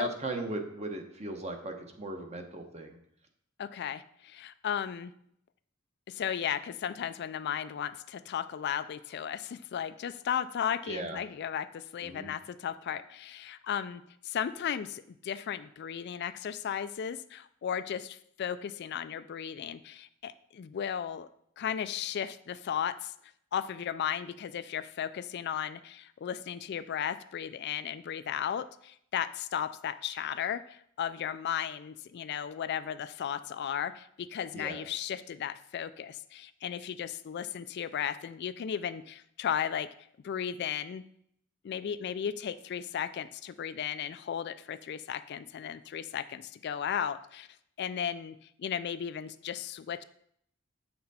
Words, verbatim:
That's kind of what what it feels like, like it's more of a mental thing. Okay. Um, so yeah, because sometimes when the mind wants to talk loudly to us, it's like, just stop talking so I Yeah. can go back to sleep. And Mhm. that's the tough part. Um, sometimes different breathing exercises or just focusing on your breathing eh, will kind of shift the thoughts off of your mind because if you're focusing on listening to your breath, breathe in and breathe out, that stops that chatter of your mind, you know, whatever the thoughts are, because now you've Yeah. shifted that focus. And if you just listen to your breath, and you can even try like breathe in, maybe maybe you take three seconds to breathe in and hold it for three seconds and then three seconds to go out. And then, you know, maybe even just switch